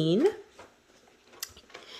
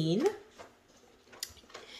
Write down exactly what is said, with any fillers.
And